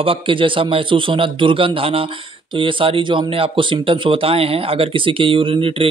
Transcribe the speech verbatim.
कवक के जैसा महसूस होना, दुर्गंध आना, तो ये सारी जो हमने आपको सिम्टम्स बताए हैं, अगर किसी के यूरिनरी ट्रैक्ट